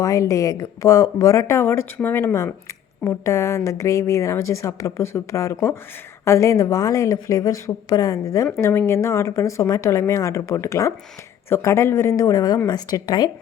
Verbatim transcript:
Boiled egg பொ பரோட்டாவோட சும்மாவே நம்ம முட்டை அந்த கிரேவி இதெல்லாம் வச்சு சாப்பிட்றப்போ சூப்பராக இருக்கும். அதில் இந்த வாழை இலை ஃப்ளேவர் சூப்பராக இருந்தது. நம்ம இங்கேருந்து ஆர்டர் பண்ணி சொமேட்டோலையுமே ஆர்டர் போட்டுக்கலாம். ஸோ கடல் விருந்து உணவகம் மஸ்ட் ட்ரை.